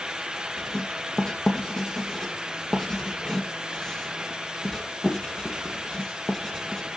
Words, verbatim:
(no speech)